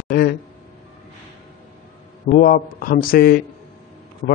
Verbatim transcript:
हैं वो आप हमसे